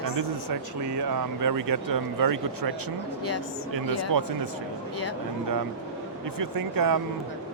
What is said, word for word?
And this is actually um, where we get um, very good traction yes. in the yeah. sports industry. Yeah. And um, if you think um,